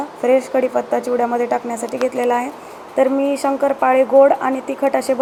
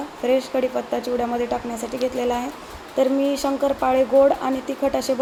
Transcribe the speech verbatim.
Fresh कढीपत्ता चिवड्यामध्ये टाकण्यासाठी घेतलेला आहे। तर मी शंकरपाळे गोड आणि तिखट असे